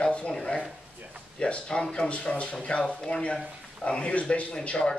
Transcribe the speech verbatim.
California, right? Yes. Yes, Tom comes from us from California. Um, he was basically in charge